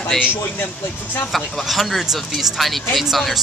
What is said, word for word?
They, I'm showing them, like, for example, like, hundreds of these tiny plates on their